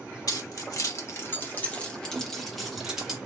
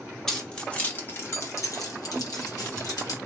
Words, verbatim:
(no speech)